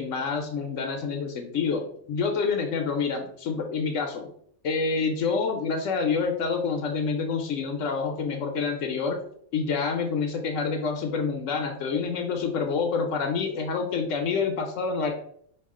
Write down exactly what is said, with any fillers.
más mundanas en ese sentido. Yo te doy un ejemplo, mira, en mi caso, eh, yo, gracias a Dios, he estado constantemente consiguiendo un trabajo que es mejor que el anterior y ya me comienzo a quejar de cosas súper mundanas. Te doy un ejemplo súper bobo, pero para mí es algo que el camino del pasado no hay.